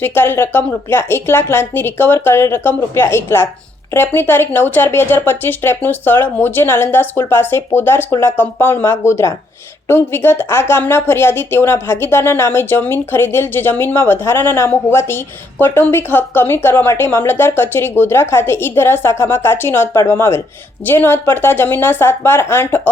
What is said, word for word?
સ્વીકારેલ રકમ રૂપિયા એક લાખ. લાંચની રિકવર કરેલ રકમ રૂપિયા એક લાખ. ટ્રેપની તારીખ નવ ચાર બે હજાર પચીસ. ટ્રેપનું સ્થળ મોજે નાલંદા સ્કૂલ પાસે પોદાર સ્કૂલના કમ્પાઉન્ડમાં ગોધરા. ટૂંક વિગત: આ ગામના ફરિયાદી તેઓના ભાગીદારના નામે જમીન ખરીદેલ, જે જમીનમાં વધારાના નામો હોવાથી કૌટુંબિક હક કમી કરવા માટે મામલતદાર કચેરી ગોધરા ખાતે ઈ ધરા શાખામાં કાચી નોંધ પાડવામાં આવેલ, જે નોંધ પડતા જમીનના સાત બાર આઠ